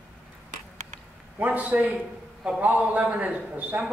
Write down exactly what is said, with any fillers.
Once the Apollo eleven is assembled,